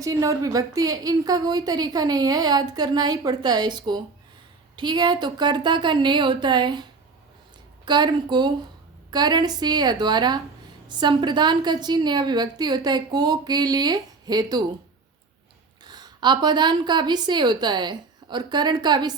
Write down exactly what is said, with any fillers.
चिन्ह और विभक्ति है, इनका कोई तरीका नहीं है, याद करना ही पड़ता है इसको, ठीक है। तो कर्ता का ने होता है, कर्म को करण से या द्वारा, संप्रदान का चिन्ह या विभक्ति होता है को के लिए हेतु, आपादान का भी से होता है और करण का भी